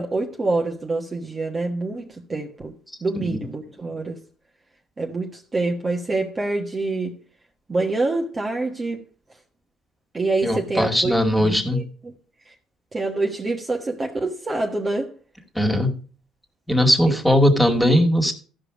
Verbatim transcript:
oito horas do nosso dia, né? Muito tempo. No Sim. mínimo, oito horas. É muito tempo. Aí você perde manhã, tarde, e aí E você uma tem a parte da noite noite, né? livre. Tem a noite livre, só que você tá cansado, né? É. E na sua folga também, você